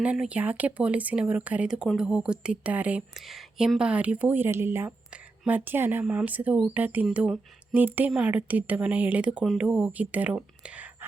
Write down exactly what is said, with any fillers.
ನನ್ನನ್ನು ಯಾಕೆ ಪೊಲೀಸಿನವರು ಕರೆದುಕೊಂಡು ಹೋಗುತ್ತಿದ್ದಾರೆ ಎಂಬ ಅರಿವೂ ಇರಲಿಲ್ಲ. ಮಧ್ಯಾಹ್ನ ಮಾಂಸದ ಊಟ ತಿಂದು ನಿದ್ದೆ ಮಾಡುತ್ತಿದ್ದವನ ಎಳೆದುಕೊಂಡು ಹೋಗಿದ್ದರು.